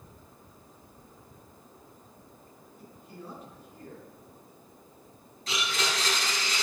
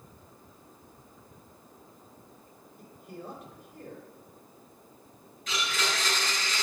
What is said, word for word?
He ought to be here.